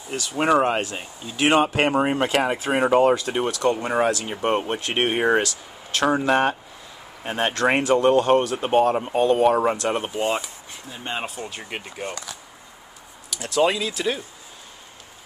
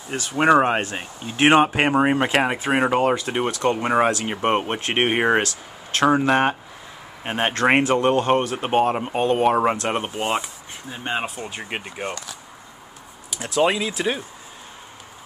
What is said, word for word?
is winterizing. You do not pay a marine mechanic three hundred dollars to do what's called winterizing your boat. What you do here is turn that, and that drains a little hose at the bottom. All the water runs out of the block, and then manifolds, you're good to go. That's all you need to do.